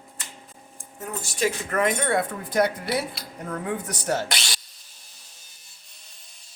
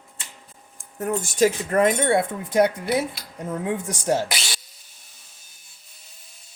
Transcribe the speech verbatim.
Then we'll just take the grinder after we've tacked it in and remove the stud.